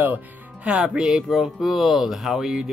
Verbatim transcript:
Happy April Fool! How are you doing?